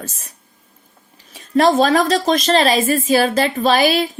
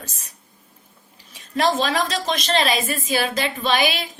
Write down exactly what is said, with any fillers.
Now one of the question arises here that why